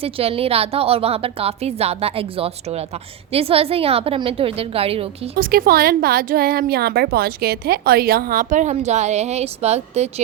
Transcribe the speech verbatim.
से चल नहीं रहा था और वहाँ पर काफ़ी ज़्यादा एग्जॉस्ट हो रहा था, जिस वजह से यहाँ पर हमने थोड़ी देर गाड़ी रोकी। उसके फ़ौरन बाद जो है हम यहाँ पर पहुँच गए थे और यहाँ पर हम जा रहे हैं इस वक्त